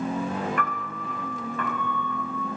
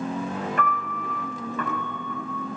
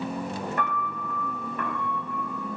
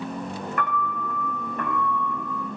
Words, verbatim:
(no speech)